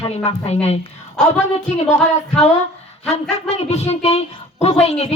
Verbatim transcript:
tali mak sai ngai obon thing mohalas khawa ham kak mani bisinte kubai ngi